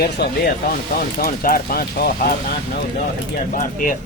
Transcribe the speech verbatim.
તેરસો બે ત્રણ ત્રણ ત્રણ ચાર પાંચ છ સાત આઠ નવ દસ અગિયાર બાર તેર